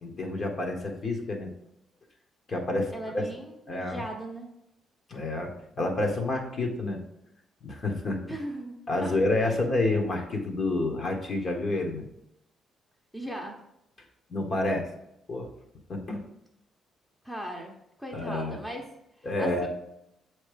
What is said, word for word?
Em termos de aparência física, né, que aparece Ela é parece bem é, judiada, né. é, ela parece o Marquito, né. A zoeira é essa daí, o Marquito do Ratinho, já viu ele, né? Já. Não parece? Pô. Cara, coitada, Ah, mas, assim é.